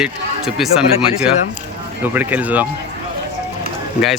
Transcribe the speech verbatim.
చూపిస్తాం మీకు మంచిగా లోపలికి వెళ్ళి చూద్దాం. గాయస్